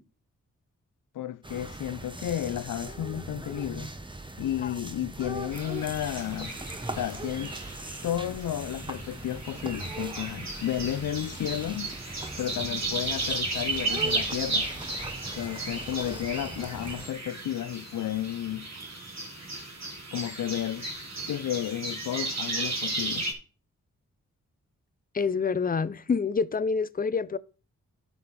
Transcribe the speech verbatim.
porque siento que las aves son bastante libres y, y tienen una, o sea, tienen todas las perspectivas posibles, porque ven desde el cielo, pero también pueden aterrizar y ver desde la tierra. Entonces como que tienen la, las ambas perspectivas y pueden como que ver desde, desde todos los ángulos posibles. Es verdad. Yo también escogería